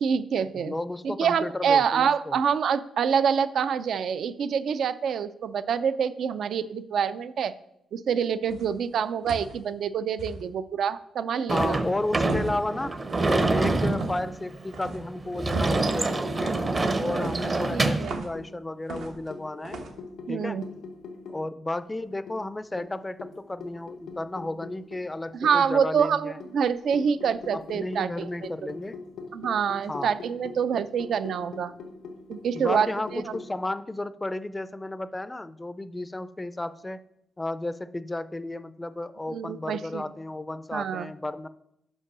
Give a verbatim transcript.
ठीक है फिर, लोग उसको क्योंकि हम कंप्यूटर अ, बोलते हैं आ, उसको। हम अलग अलग कहाँ जाए, एक ही जगह जाते हैं, उसको बता देते हैं कि हमारी एक रिक्वायरमेंट है, उससे रिलेटेड जो भी काम होगा एक ही बंदे को दे देंगे, वो पूरा संभाल हाँ, लेगा। और उसके अलावा ना एक फायर सेफ्टी का भी हमको वो लेना है, और हमें थोड़ा एक्सटिंग्विशर वगैरह वो भी लगवाना है, ठीक है। हम्म। और बाकी देखो हमें सेटअप वेटअप तो करनी है, करना होगा नहीं कि अलग से हाँ, कोई वो जगह तो हम लेनी है, घर से ही कर सकते हैं अपने ही घर स्टार्टिंग में में कर तो। लेंगे। हाँ, हाँ, स्टार्टिंग में तो घर से ही करना होगा, क्योंकि बाकी शुरुआत हाँ में कुछ हम। कुछ सामान की जरूरत पड़ेगी, जैसे मैंने बताया ना, जो भी डिश है उसके हिसाब से। अ, जैसे पिज्जा के लिए मतलब ओपन बर्गर मशीन। आते हैं, ओवन्स आते हाँ। हैं, बर्नर